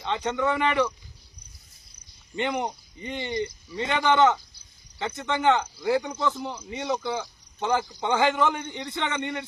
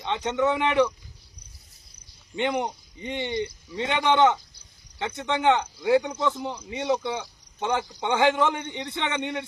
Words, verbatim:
ఆ చంద్రబాబు నాయుడు మేము ఈ మీడియా ద్వారా ఖచ్చితంగా రైతుల కోసము నీళ్ళు ఒక పదహైదు రోజులు ఇరిచినాక నీళ్ళు